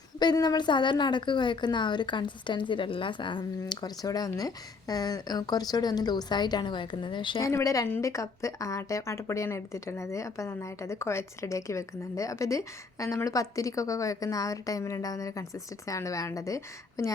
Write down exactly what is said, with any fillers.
അപ്പോൾ ഇത് നമ്മൾ സാധാരണ അടക്ക് കുഴക്കുന്ന ആ ഒരു കൺസിസ്റ്റൻസിയിലല്ല, കുറച്ചുകൂടെ ഒന്ന് കുറച്ചുകൂടെ ഒന്ന് ലൂസായിട്ടാണ് കുഴക്കുന്നത്. പക്ഷേ ഞാനിവിടെ രണ്ട് കപ്പ് ആട്ട ആട്ടപ്പൊടിയാണ് എടുത്തിട്ടുള്ളത്. അപ്പോൾ നന്നായിട്ട് അത് കുഴച്ച് റെഡിയാക്കി വെക്കുന്നുണ്ട്. അപ്പോൾ ഇത് നമ്മൾ പത്തിരിക്കൊക്കെ കുഴക്കുന്ന ആ ഒരു ടൈമിലുണ്ടാകുന്ന ഒരു കൺസിസ്റ്റൻസിയാണ് വേണ്ടത്. അപ്പോൾ ഞാൻ